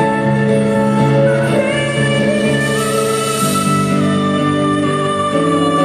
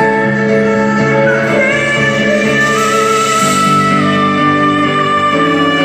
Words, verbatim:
(no speech)